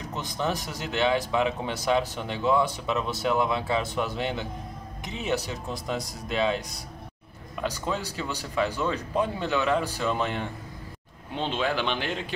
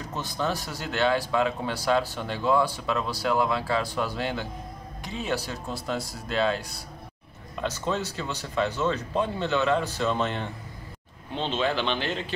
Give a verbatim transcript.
circunstâncias ideais para começar seu negócio, para você alavancar suas vendas. Crie as circunstâncias ideais. As coisas que você faz hoje podem melhorar o seu amanhã. O mundo é da maneira que